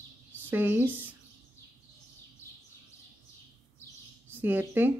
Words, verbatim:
seis, siete,